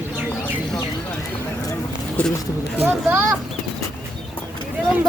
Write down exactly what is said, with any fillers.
পরিবেশ তো